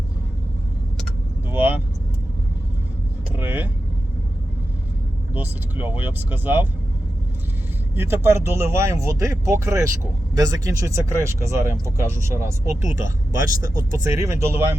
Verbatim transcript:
Два. Три. Досить кльово, я б сказав. І тепер доливаємо води по кришку, де закінчується кришка. Зараз я вам покажу ще раз. Отут, бачите, от по цей рівень доливаємо